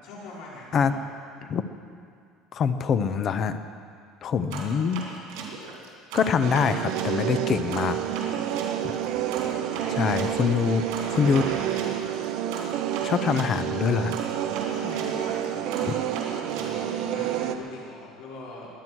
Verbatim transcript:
อ่ะของผมเหรอฮะผมก็ทำได้ครับแต่ไม่ได้เก่งมากใช่คุณยูคุณยูชอบทำอาหารด้วยเหรอ